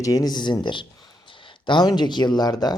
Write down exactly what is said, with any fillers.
Genesinizdir. Daha önceki yıllarda